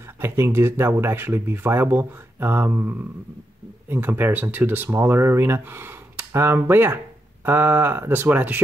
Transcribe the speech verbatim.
I think th that would actually be viable um, in comparison to the smaller arena. Um, but yeah, uh, that's what I have to share.